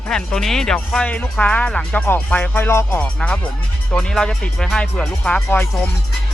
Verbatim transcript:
แผ่นตัวนี้เดี๋ยวค่อยลูกค้าหลังจากออกไปค่อยลอกออกนะครับผมตัวนี้เราจะติดไว้ให้เผื่อลูกค้าคอยชม